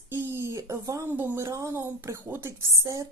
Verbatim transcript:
і вам бумерангом приходить все